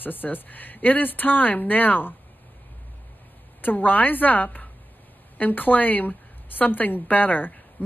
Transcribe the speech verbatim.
It is time now to rise up and claim something better.